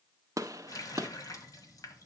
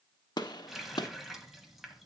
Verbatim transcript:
(no speech)